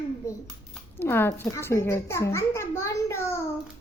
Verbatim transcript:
আচ্ছা ঠিক আছে।